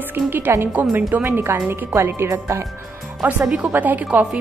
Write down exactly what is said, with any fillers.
skin की tanning को मिनटों में निकालने की क्वालिटी रखता है और सभी को पता है कि कॉफी